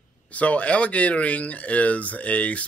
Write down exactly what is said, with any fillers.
So alligatoring is a